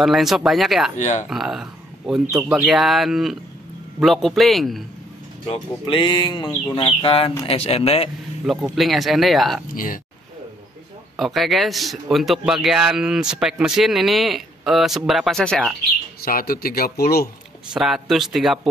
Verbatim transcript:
Online shop banyak ya? Iya. Uh, untuk bagian blok kupling. Blok kupling menggunakan S N D. Blok kupling S N D ya? Iya. Oke guys, untuk bagian spek mesin ini uh, seberapa cc ya? seratus tiga puluh. seratus tiga puluh.